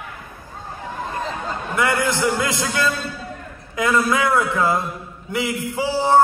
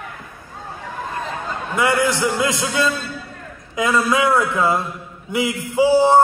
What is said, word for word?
And that is that Michigan and America need four